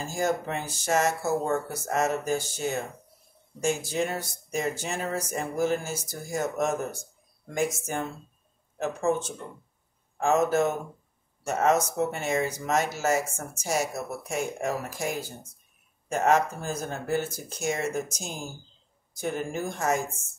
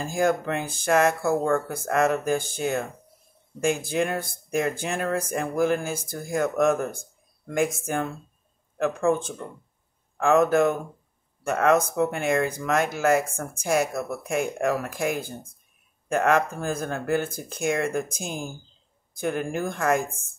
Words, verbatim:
and help bring shy co-workers out of their shell. They generous, their generous and willingness to help others makes them approachable. Although the outspoken Aries might lack some tact of on occasions, the optimism and ability to carry the team to the new heights